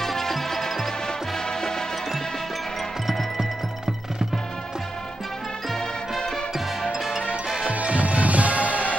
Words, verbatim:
(no speech)